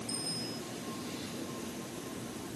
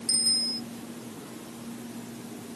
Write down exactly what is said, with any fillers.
(no speech)